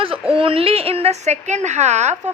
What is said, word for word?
was only in the second half of